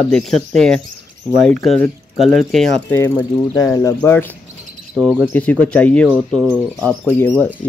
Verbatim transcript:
आप देख सकते हैं वाइट कलर कलर के यहाँ पे मौजूद हैं लवर्स। तो अगर किसी को चाहिए हो तो आपको ये